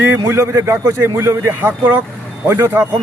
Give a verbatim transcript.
মূল্যবৃদ্ধি গ্ৰাস কৰিছে এই মূল্যবৃদ্ধি হ্ৰাস কৰক অন্যথা